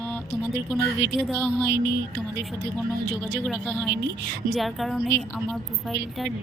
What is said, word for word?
তোমাদের কোনো ভিডিও দেওয়া হয়নি, তোমাদের সাথে কোনো যোগাযোগ রাখা হয়নি, যার কারণে আমার প্রোফাইলটা